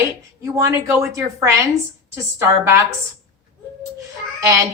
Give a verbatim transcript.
You want to go with your friends to Starbucks and